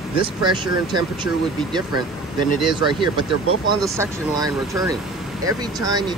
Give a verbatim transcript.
this pressure and temperature would be different than it is right here, but they're both on the suction line returning. Every time you